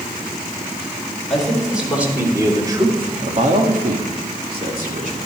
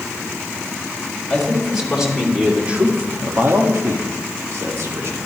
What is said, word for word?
I think this must be near the truth, a biography.